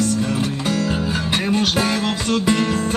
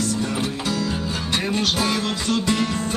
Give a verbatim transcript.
неможливо в собі